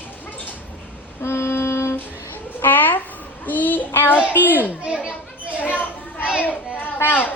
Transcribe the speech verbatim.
Hmm, F E L T. Felt.